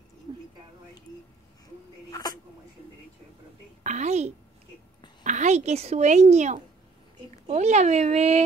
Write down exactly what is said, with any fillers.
¡Ay! ¡Ay, qué sueño! ¡Hola, bebé!